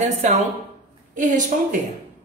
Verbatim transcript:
atenção e responder.